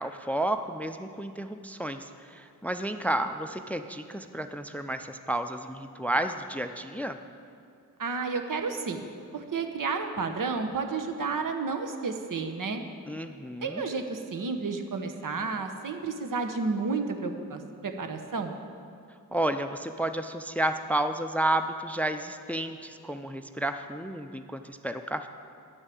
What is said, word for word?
ao foco, mesmo com interrupções. Mas vem cá, você quer dicas para transformar essas pausas em rituais do dia a dia? Ah, eu quero sim, porque criar um padrão pode ajudar a não esquecer, né? Tem um Uhum. jeito simples de começar, sem precisar de muita preocupa- preparação? Olha, você pode associar as pausas a hábitos já existentes, como respirar fundo enquanto espera o café